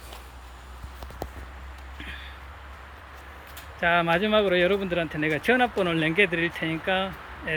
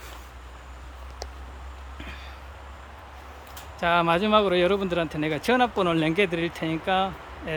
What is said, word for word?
자, 마지막으로 여러분들한테 내가 전화번호를 남겨 드릴 테니까